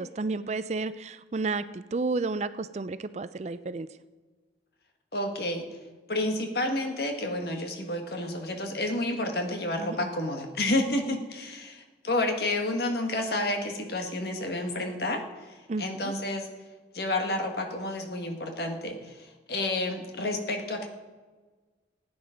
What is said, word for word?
También puede ser una actitud o una costumbre que pueda hacer la diferencia. Okey, principalmente que, bueno, yo sí voy con los objetos, es muy importante llevar ropa cómoda, porque uno nunca sabe a qué situaciones se va a enfrentar, Ujú. entonces, llevar la ropa cómoda es muy importante. Eh, respecto a